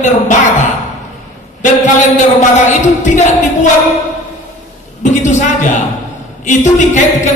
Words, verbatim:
kalender mata, dan kalender mata itu tidak dibuat begitu saja, itu dikaitkan